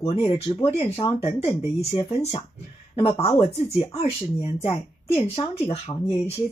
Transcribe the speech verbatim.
国内的直播电商等等的一些分享。那么把我自己二十年在电商这个行业一些